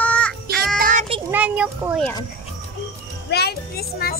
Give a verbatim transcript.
Tito, tignan niyo po yan. Merry Christmas